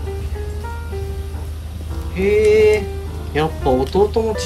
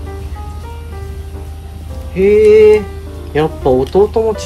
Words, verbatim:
へえ、やっぱ弟の